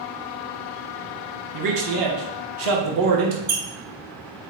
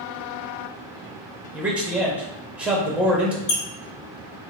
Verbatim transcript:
He reached the edge, shoved the board into it.